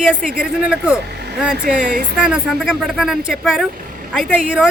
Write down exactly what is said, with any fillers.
SC గిరిజనులకు ఇస్తాను సంతకం పెడతానని చెప్పారు. అయితే ఈరోజు